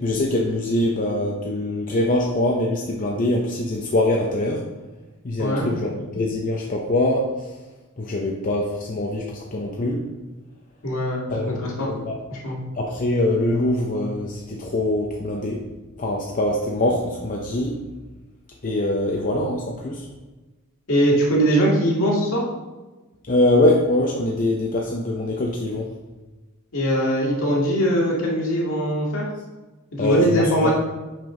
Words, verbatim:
Je sais qu'il y a le musée bah, de Grévin, je crois, mais lui c'était blindé. En plus, ils faisaient une soirée à l'intérieur. Ils faisaient un truc Ouais. genre brésilien, je sais pas quoi. Donc j'avais pas forcément envie, je pense que toi non plus. Ouais, ça Euh, m'intéresse pas, bah, franchement. Après, euh, le Louvre, euh, c'était trop, trop blindé. Enfin, c'était pas, c'était mort, ce qu'on m'a dit. Et, euh, et voilà, hein, sans plus. Et tu connais des gens qui y vont ce soir? Euh, ouais, ouais, ouais, je connais des, des personnes de mon école qui y vont. Et euh, ils t'ont dit euh, quel musée ils vont faire? Ils t'ont Euh, donné je des m'en informations? souviens.